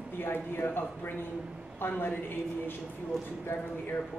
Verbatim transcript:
the idea of bringing unleaded aviation fuel to Beverly Airport